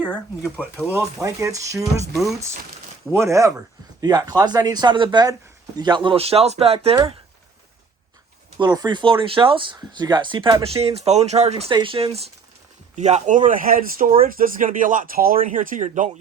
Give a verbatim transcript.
here, you can put pillows, blankets, shoes, boots, whatever. You got closets on each side of the bed. You got little shelves back there. Little free floating shelves. So you got C PAP machines, phone charging stations. You got overhead storage. This is going to be a lot taller in here too. You don't